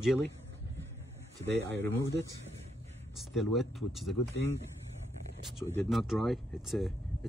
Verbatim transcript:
jelly. Today I removed it. It's still wet, which is a good thing, so it did not dry. It's a